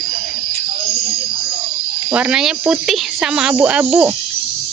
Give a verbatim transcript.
Warnanya putih sama abu-abu.